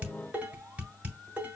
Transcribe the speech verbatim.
(no speech)